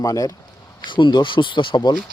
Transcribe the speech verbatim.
মানের সুন্দর সুস্থ সবল